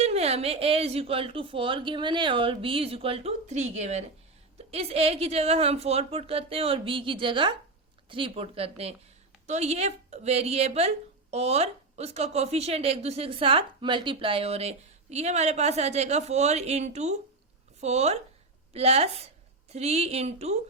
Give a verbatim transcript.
में हमें a is equal to four given है और b is equal to three given है, तो इस a की जगह हम फोर पुट करते हैं और b की जगह थ्री पुट करते हैं। तो ये वेरिएबल और उसका कोफिशिएंट एक दूसरे के साथ मल्टीप्लाई हो रहे हैं, तो ये हमारे पास आ जाएगा four into four plus three into